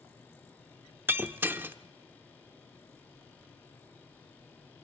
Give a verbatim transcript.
(no speech)